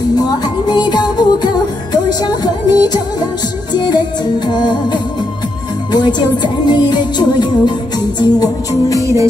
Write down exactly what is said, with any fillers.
我爱你到不够，多想和你走到世界的尽头。我就在你的左右，紧紧握住你的。